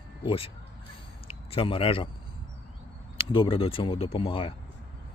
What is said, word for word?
Ось ця мережа добре до цього допомагає.